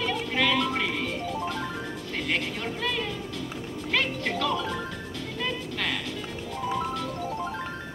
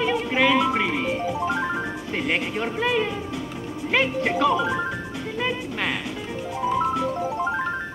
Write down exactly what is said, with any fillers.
Grand Prix. Select your player. Let's go. Select man.